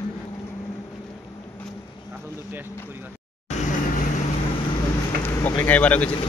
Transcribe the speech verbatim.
ଆସନ୍ତୁ ଟେଷ୍ଟ କରିବା ପକୁଡ଼ି ଖାଇବାର କିଛି